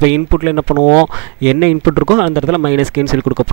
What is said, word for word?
இப்போ இன்புட்டில் என்ன பண்ணுவோம், என்ன இன்புட் இருக்கோ அந்த இடத்துல மைனஸ் கேன்னு சொல்லி கொடுக்க